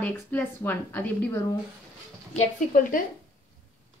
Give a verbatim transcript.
x plus one அது எப்படி வரும்? x equal to